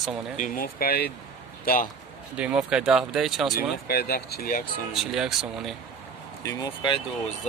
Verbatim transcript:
somone. Dyumovkaj da. Dyumovkaj da, bdej, ce somone? Dyumovkaj da, chiliac somone. Chiliac somone. Dyumovkaj douăzeci.